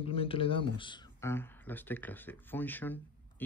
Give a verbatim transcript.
Simplemente le damos a las teclas de Function